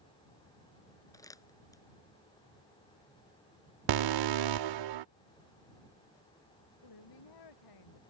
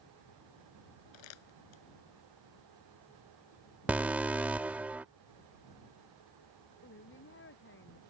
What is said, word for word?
Early American